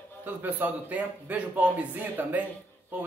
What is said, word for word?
todo o pessoal do templo. Beijo para o Almizinho também.